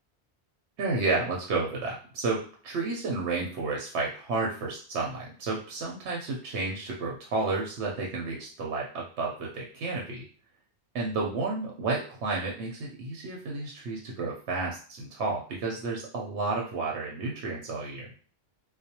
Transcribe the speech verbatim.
Sure, yeah, let's go over that. So, trees and rainforests fight hard for sunlight, so some types have changed to grow taller so that they can reach the light above the thick canopy. And the warm, wet climate makes it easier for these trees to grow fast and tall because there's a lot of water and nutrients all year.